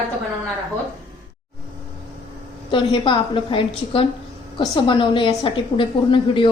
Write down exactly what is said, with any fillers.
बनवणार आहोत। तर हे पहा आपलं फ्राईड चिकन कसं बनवलं यासाठी पुढे पूर्ण व्हिडिओ